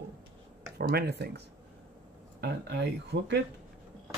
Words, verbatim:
for many things. And I hook it